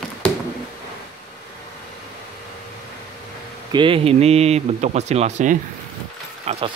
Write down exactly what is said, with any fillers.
Oke, ini bentuk mesin lasnya atas